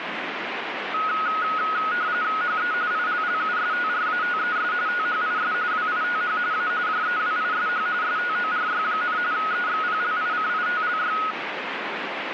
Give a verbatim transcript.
(no speech)